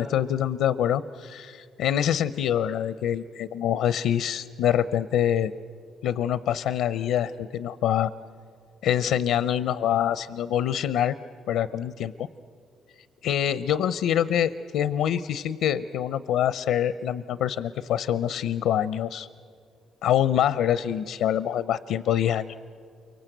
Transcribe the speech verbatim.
Estoy totalmente de acuerdo. En ese sentido, ¿verdad? De que, eh, como vos decís, de repente lo que uno pasa en la vida es lo que nos va enseñando y nos va haciendo evolucionar, ¿verdad? Con el tiempo. Eh, yo considero que, que es muy difícil que, que uno pueda ser la misma persona que fue hace unos cinco años, aún más, ¿verdad? Si, si hablamos de más tiempo, diez años.